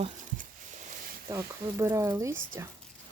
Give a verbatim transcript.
Так, вибираю листя.